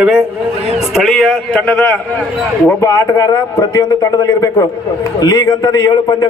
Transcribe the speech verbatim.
ಸ್ಥಳೀಯ ತಂಡದ ಒಬ್ಬ ಆಟಗಾರ ಪ್ರತಿಯೊಂದು ತಂಡದಲ್ಲಿ ಇರಬೇಕು. ಲೀಗ್ ಅಂತಂದ್ರೆ ಏಳು ಪಂದ್ಯ